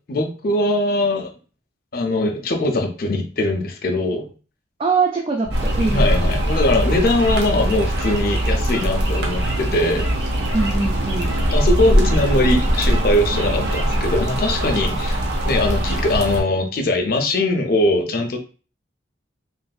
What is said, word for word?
僕は、あの、チョコザップに行ってるんですけど、ああ、チェコザップ。いいね。はいはい。だから値段はまあもう普通に安いなと思ってて、うんうんあそこは別にあんまり心配をしてなかったんですけど、まあ、確かに、ね、あの機あの機材、マシンをちゃんと